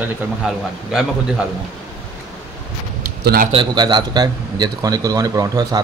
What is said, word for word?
लेकर मखालूंगा गाय मैं खुद दिखा लूँगा। तो नाश्ता देखो गाइस आ चुका है, जैसे खाने को खाने पराठा है साथ